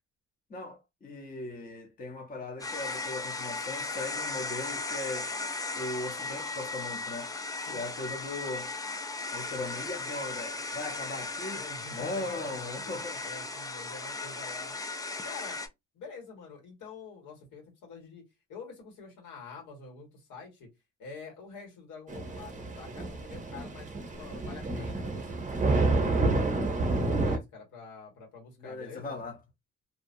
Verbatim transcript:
Não, e tem uma parada que a doutora da transformação segue um modelo que é o Ocidente gosta muito, né? Que é a coisa do a economia agora vai acabar aqui? Não! É assim, eu já vi aquilo lá. Cara, beleza, mano. Então, nossa, eu fiquei até com saudade de. Eu vou ver se eu consigo achar na Amazon, em algum outro site, é, o resto do Dragon Ball clássico, tá? Cara, cara, mas mano, vale a pena. Cara, pra, pra, pra buscar, Beleza, beleza? vai lá.